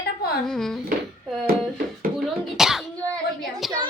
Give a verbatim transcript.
এটা পর উলঙ্গি তিনজনের